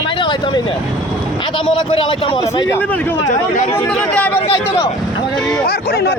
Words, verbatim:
মাইরা লাইতাম না আদা মনে করে লাইতাম না ভাই ড্রাইভার গাইতো না আর কোন